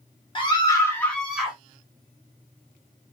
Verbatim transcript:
(no speech)